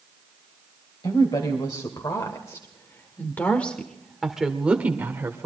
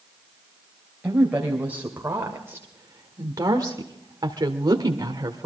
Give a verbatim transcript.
Everybody was surprised, and Darcy, after looking at her